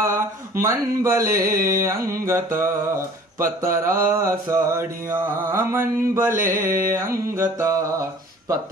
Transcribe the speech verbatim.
मन भले अंगत पतरा साड़ियां मन भले अंगत